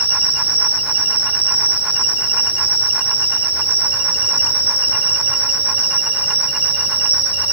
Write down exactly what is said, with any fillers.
(no speech)